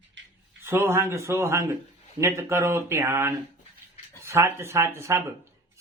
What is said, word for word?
ਸੋਹੰਗ ਸੋਹੰਗ ਨਿਤ ਕਰੋ ਧਿਆਨ, ਸੱਚ ਸੱਚ ਸਭ